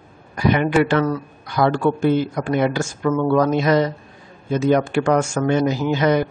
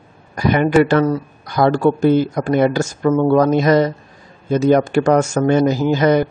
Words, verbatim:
Hand written hard copy अपने address पर मंगवानी है। यदि आपके पास समय नहीं है